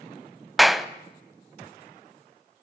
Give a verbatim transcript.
(no speech)